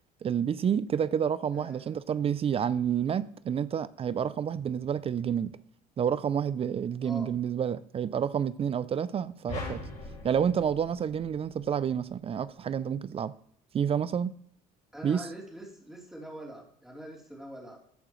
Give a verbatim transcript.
البي سي كده كده رقم واحد، عشان تختار بي سي عن الماك ان انت هيبقى رقم واحد بالنسبه لك الجيمنج. لو رقم واحد ب- الجيمنج اه. بالنسبه لك هيبقى رقم اتنين او تلاته فلا خالص. يعني لو انت موضوع مثلا الجيمنج ده، انت بتلعب ايه مثلا؟ يعني اكتر حاجه انت ممكن تلعبها فيفا مثلا؟ انا بيس؟ لسه لسه لسه ناوي العب، يعني انا لسه ناوي العب.